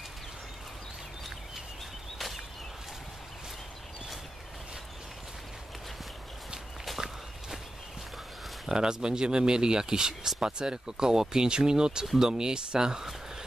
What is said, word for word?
Teraz będziemy mieli jakiś spacerek około pięć minut do miejsca,